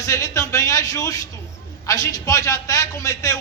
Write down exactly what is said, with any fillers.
Ele também é justo. A gente pode até cometer